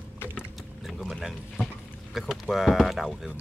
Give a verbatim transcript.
đừng có mình ăn cái khúc đầu thì